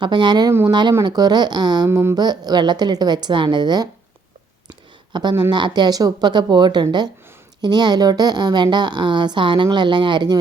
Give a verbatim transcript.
അപ്പോൾ ഞാനൊരു മൂന്നാല് മണിക്കൂർ മുമ്പ് വെള്ളത്തിലിട്ട് വെച്ചതാണിത്. അപ്പോൾ നന്നായി അത്യാവശ്യം ഉപ്പൊക്കെ പോയിട്ടുണ്ട്. ഇനി അതിലോട്ട് വേണ്ട സാധനങ്ങളെല്ലാം ഞാൻ അരിഞ്ഞ്